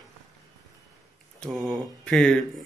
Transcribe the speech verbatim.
तो फिर